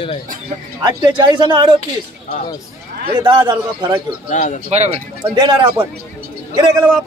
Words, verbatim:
अठ्ठेचाळीस आणि अडोतीस म्हणजे दहा हजार रुपये फरक आहे. दहा हजार बरोबर पण देणार आपण गिऱ्हाईकाला